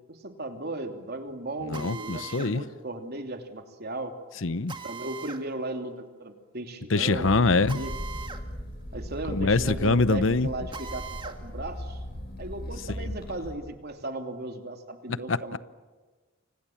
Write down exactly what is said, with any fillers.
Você tá doido? Dragon Ball. Não, começou aí. Torneio de arte marcial. Sim. O primeiro lá ele luta contra Tenshinhan. Tenshinhan, é. Aí você lembra? O Mestre Kami também. Lá de ficar com o braço. Aí Goku também você faz aí, você começava a mover os braços rapidão, ficava...